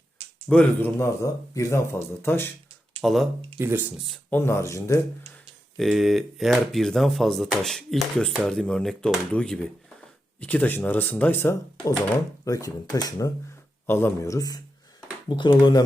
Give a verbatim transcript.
Böyle durumlarda birden fazla taş alabilirsiniz. Onun haricinde eğer birden fazla taş ilk gösterdiğim örnekte olduğu gibi iki taşın arasındaysa o zaman rakibin taşını alamıyoruz. Bu kural önemli.